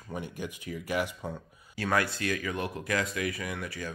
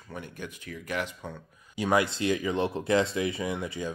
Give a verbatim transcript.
when it gets to your gas pump. You might see at your local gas station that you have